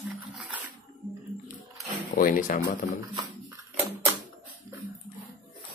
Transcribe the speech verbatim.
Oh ini sama teman.